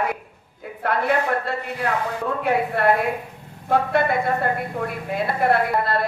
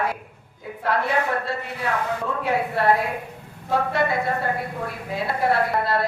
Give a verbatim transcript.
ते चांगल्या पद्धतीने आपण करून घ्यायचं आहे. फक्त त्याच्यासाठी थोडी मेहनत करावी लागणार आहे.